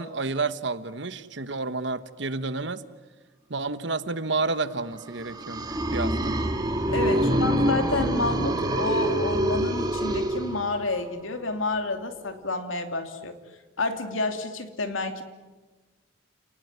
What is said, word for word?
ayılar saldırmış. Çünkü ormana artık geri dönemez. Mahmut'un aslında bir mağarada kalması gerekiyormuş bir hafta. Evet, şu an zaten Mahmut o ormanın içindeki mağaraya gidiyor ve mağarada saklanmaya başlıyor. Artık yaşlı çift de merkez